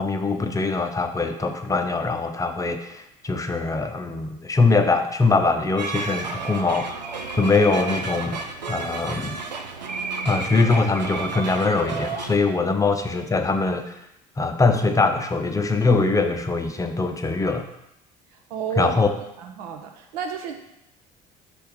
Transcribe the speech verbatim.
咪如果不绝育的话，它会到处乱尿，然后它会就是嗯凶巴巴凶巴巴的，尤其是公猫就没有那种呃呃绝育之后它们就会更加温柔一点。所以我的猫其实在它们呃半岁大的时候，也就是六个月的时候已经都绝育了。哦，然后蛮好的，那就是